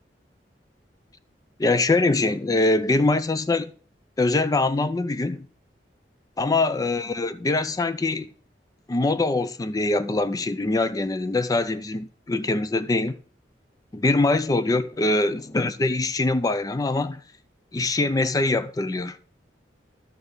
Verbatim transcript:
Ya şöyle bir şey, e, bir Mayıs aslında özel ve anlamlı bir gün ama e, biraz sanki moda olsun diye yapılan bir şey dünya genelinde, sadece bizim ülkemizde değil. Bir Mayıs oluyor, e, sözde işçinin bayramı ama işçiye mesai yaptırılıyor.